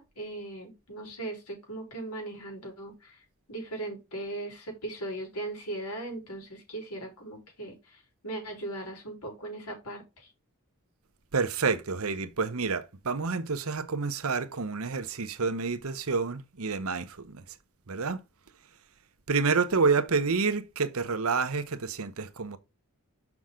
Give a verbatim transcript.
eh, no sé, estoy como que manejando diferentes episodios de ansiedad, entonces quisiera como que me ayudaras un poco en esa parte. Perfecto, Heidi. Pues mira, vamos entonces a comenzar con un ejercicio de meditación y de mindfulness, ¿verdad? Primero te voy a pedir que te relajes, que te sientes como